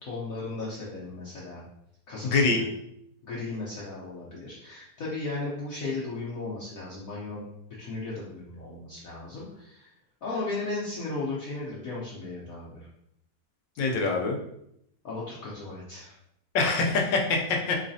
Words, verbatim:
tonlarını da severim mesela. Kasım Gri. gri mesela olabilir. Tabii, yani, bu şeyle de uyumlu olması lazım. Banyo bütünüyle de uyumlu olması lazım. Ama benim en sinir olduğum şey nedir biliyor musun Berat abi? Nedir abi? Alaturka tuvalet.